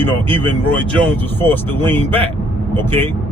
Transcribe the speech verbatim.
You know, even Roy Jones was forced to lean back, okay?